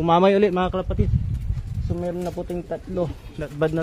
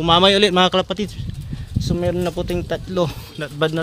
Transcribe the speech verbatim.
Umamay ulit mga kalapatids. So meron na puting tatlo. Not bad na